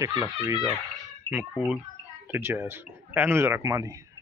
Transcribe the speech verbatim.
एक लफ्ज़ मकबूल तो जायज़ एनू ज़रा घुमा दी।